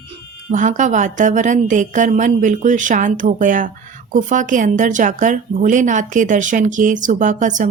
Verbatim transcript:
वहाँ का वातावरण देखकर मन बिल्कुल शांत हो गया। गुफा के अंदर जाकर भोलेनाथ के दर्शन किए। सुबह का समय